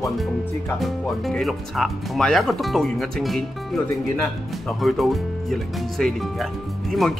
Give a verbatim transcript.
運動資格同個人紀錄冊，同埋有一個督導員嘅證件。呢個證件咧就去到二零二四年嘅，希望